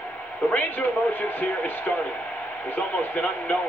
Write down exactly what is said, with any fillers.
The range of emotions here is startling. There's almost an unknown